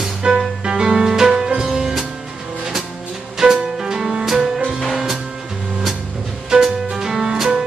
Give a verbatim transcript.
(no speech)